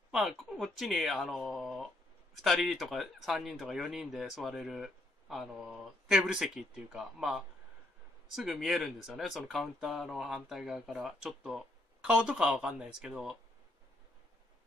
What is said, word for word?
まあこっちにあのふたりとかさんにんとかよにんで座れるあのテーブル席っていうか、まあすぐ見えるんですよね。そのカウンターの反対側からちょっと顔とかは分かんないですけど、